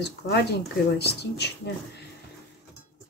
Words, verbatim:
Гладенькая, эластичная.